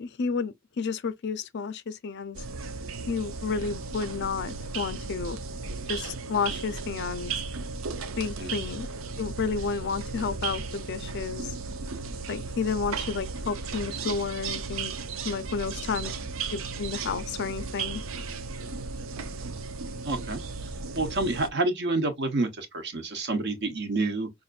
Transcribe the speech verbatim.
He would he just refused to wash his hands. He really would not want to just wash his hands, be clean. He really wouldn't want to help out with the dishes. Like, he didn't want to, like, help clean the floor or anything, like, when it was time to clean the house or anything. Okay. Well, tell me, how, how did you end up living with this person? Is this somebody that you knew